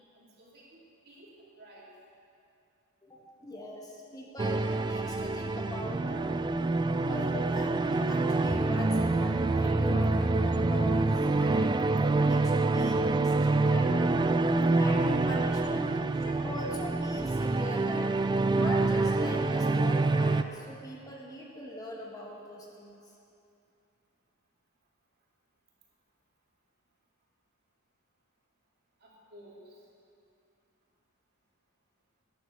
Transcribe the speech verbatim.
Yes, people needs to think about uh, and actually what's important for everyone, and everyone needs to be sustainable. Climate management should also be civilian, not just like a small facts. So people need to learn about those things.